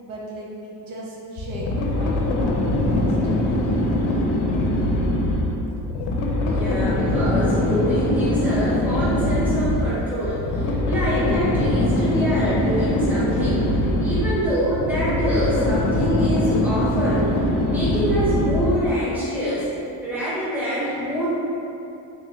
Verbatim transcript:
but let me just check. Yeah, because moving gives a false sense of control. Like at least we are doing something, even though that uh, something is often making us more anxious rather than more